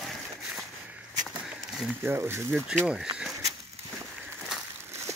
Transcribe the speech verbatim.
I think that was a good choice.